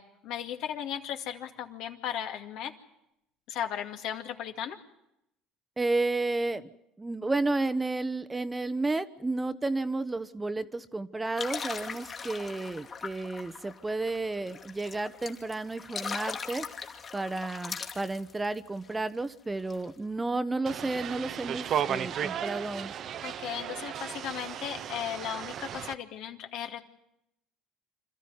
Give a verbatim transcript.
Me dijiste que tenías reservas también para el Met, o sea, para el Museo Metropolitano. Eh, bueno, en el en el Met no tenemos los boletos comprados, sabemos que que se puede llegar temprano y formarte para para entrar y comprarlos, pero no no los he no los There's hemos, twelve on eh, E three. comprado aún. Okey, entonces básicamente, eh, la única cosa que tienen, eh, re